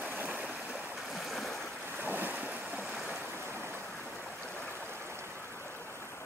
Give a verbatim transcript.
(no speech)